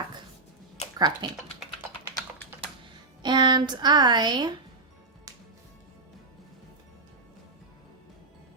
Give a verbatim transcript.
craft paint. And I